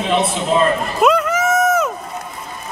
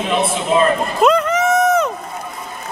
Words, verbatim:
El Savar.